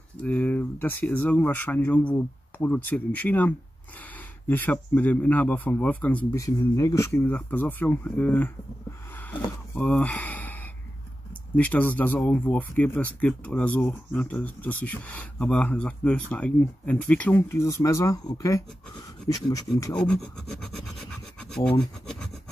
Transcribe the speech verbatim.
Das hier ist irgend wahrscheinlich irgendwo produziert in China. Ich habe mit dem Inhaber von Wolfgang so ein bisschen hin und her geschrieben und gesagt, pass auf, Junge, äh, äh, nicht, dass es das auch irgendwo auf Gearbest gibt oder so, ne, dass, dass ich, aber er sagt, nö, ist eine Eigenentwicklung, dieses Messer, okay, ich möchte ihm glauben und